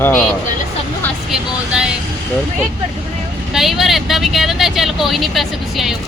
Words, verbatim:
ਗੱਲ ਸਭ ਨੂੰ ਹੱਸ ਕੇ ਬੋਲਦਾ ਹੈ। ਕਈ ਵਾਰ ਏਦਾਂ ਵੀ ਕਹਿ ਦਿੰਦਾ ਚੱਲ ਕੋਈ ਨਹੀਂ ਪੈਸੇ ਤੁਸੀਂ ਆਇਓ